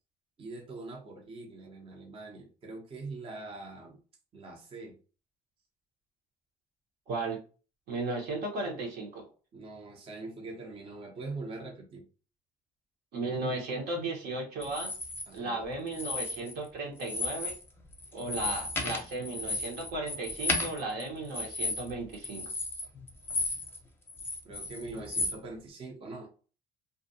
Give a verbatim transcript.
y detona por Hitler en Alemania. Creo que es la, la C. ¿Cuál? mil novecientos cuarenta y cinco. No, ese año fue que terminó. ¿Me puedes volver a repetir? mil novecientos dieciocho A, la B mil novecientos treinta y nueve o la, la C mil novecientos cuarenta y cinco o la D mil novecientos veinticinco. Creo que mil novecientos veinticinco, ¿no?